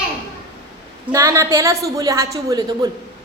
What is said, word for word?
ના ના પહેલા શું બોલ્યો? સાચું બોલ્યો તો બોલ.